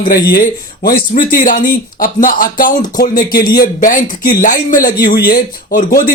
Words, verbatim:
रही है। वहीं स्मृति ईरानी अपना अकाउंट खोलने के लिए बैंक की लाइन में लगी हुई है और गोदी